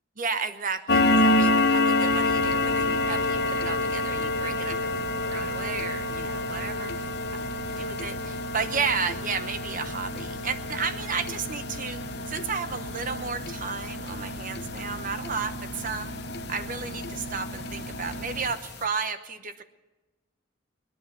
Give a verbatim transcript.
Yeah, exactly. Does that make it worth it? Then what do you do with it? You probably put it all together and you break it up or throw it away or, you know, whatever uh, you do with it. But yeah, yeah, maybe a hobby. And I mean, I just need to, since I have a little more time on my hands now, not a lot, but some, I really need to stop and think about maybe I'll try a few different